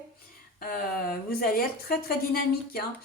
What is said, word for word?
Euh, vous allez être très très dynamique, hein.